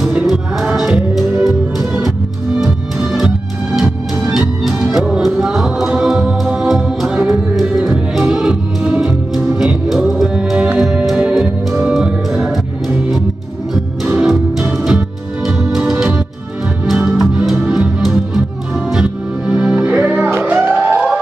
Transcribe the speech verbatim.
in my chair, going on under the rain. Can't go back where I came.